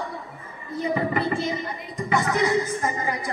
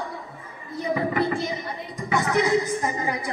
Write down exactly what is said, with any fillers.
Ia berpikir ada itu pasti istana raja.